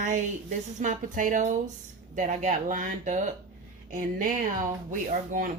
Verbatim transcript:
I, this is my potatoes that I got lined up. And now we are going,